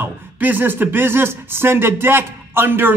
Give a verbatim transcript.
Business to business, send a deck under